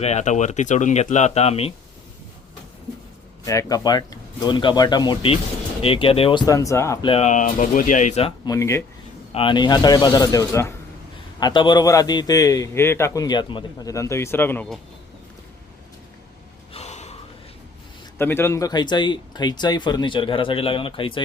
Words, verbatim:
आता वरती चढून घेतला आता आम्ही एक कपाट, दोन कपाटा मोठी, एक या देवस्थानचा आपल्या भगवती आईचा मुनगे आणि ह्या तळे बाजारात देवचा. आता बरोबर आधी ते हे टाकून घ्या आतमध्ये म्हणजे नंतर विसराक नको. तर मित्रांनो तुमका खयचाही खयचाही फर्निचर घरासाठी लागणारा खयचाही